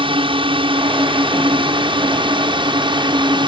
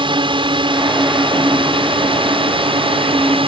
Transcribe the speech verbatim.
(no speech)